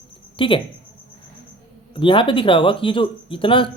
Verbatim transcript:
ठीक है। अब यहाँ पे दिख रहा होगा कि ये जो इतना